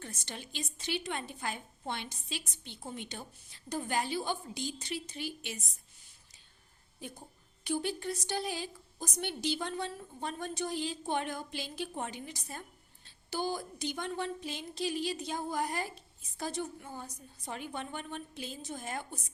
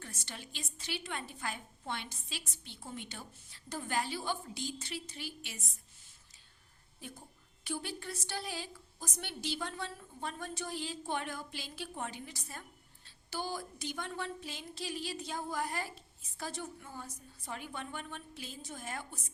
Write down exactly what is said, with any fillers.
crystal is three hundred twenty-five point six picometer. The value of D thirty-three is, देखो cubic crystal है एक, उसमें D one one one one जो है ये प्लेन के कोऑर्डिनेट्स हैं, तो डी वन वन प्लेन के लिए दिया हुआ है इसका जो sorry one one one plane जो है उस